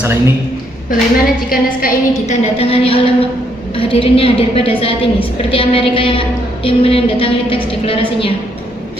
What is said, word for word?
Masalah ini. Bagaimana jika naskah ini ditandatangani oleh hadirin yang hadir pada saat ini, seperti Amerika yang, yang menandatangani teks deklarasinya?